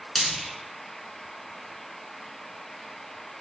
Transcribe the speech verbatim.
(no speech)